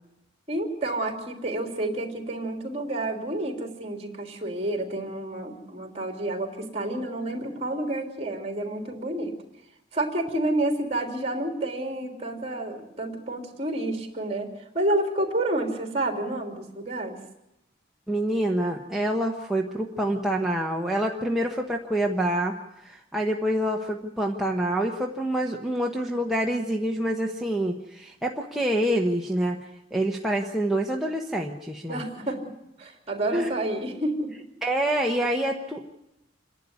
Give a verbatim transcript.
Então, aqui te- eu sei que aqui tem muito lugar bonito, assim, de cachoeira, tem uma, uma tal de água cristalina, eu não lembro qual lugar que é, mas é muito bonito. Só que aqui na minha cidade já não tem tanta, tanto ponto turístico, né? Mas ela ficou por onde, você sabe o nome dos lugares? Menina, ela foi pro Pantanal. Ela primeiro foi para Cuiabá, aí depois ela foi pro Pantanal e foi para umas um outros lugarzinhos, mas assim, é porque eles, né? Eles parecem dois adolescentes, né? Adoro sair. É, e aí é tu.